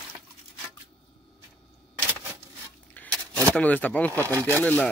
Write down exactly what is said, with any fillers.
Ahorita lo destapamos para tantearle la